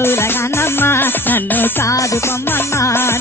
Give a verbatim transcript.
నన్ను సాదుకోమన్నా